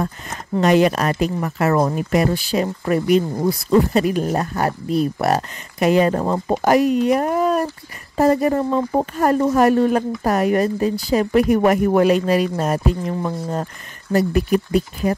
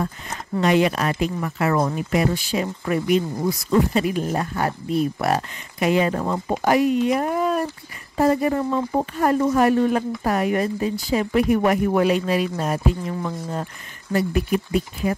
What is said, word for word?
ngayang ating macaroni. Pero syempre, binuhos ko na rin lahat, diba? Kaya naman po, ayan, talaga naman po, halo-halo lang tayo. And then, syempre, hiwa-hiwalay na rin natin yung mga nagdikit-dikit